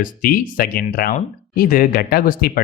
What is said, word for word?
குஸ்தி second round. இது கட்டா குஸ்தி